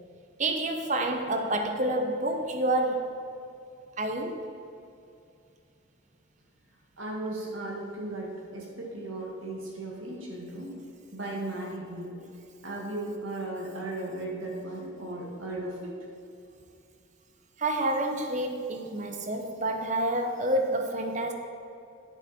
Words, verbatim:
Did you find a particular book you are eyeing? I was uh, looking at especially your History of Ancient Rome by Mary Bean. Have you uh, uh, read that one or heard of it? I haven't read it myself, but I have heard a fantastic